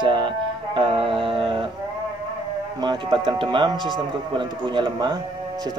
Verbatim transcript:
bisa uh, mengakibatkan demam, sistem kekebalan tubuhnya lemah, sistem